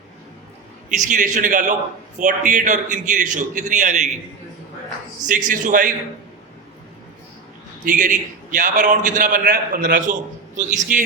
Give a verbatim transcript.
इसकी रेशियो निकालो, अड़तालीस और इनकी रेशियो कितनी आ जाएगी, सिक्स इज टू फाइव। ठीक है जी, यहाँ पर अमाउंट कितना बन रहा है, पंद्रह सौ। तो इसके